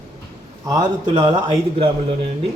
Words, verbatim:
ఆరు తులాల ఐదు గ్రాముల్లోనే అండి.